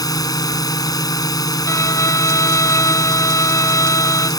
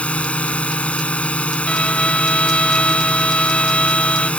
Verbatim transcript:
(no speech)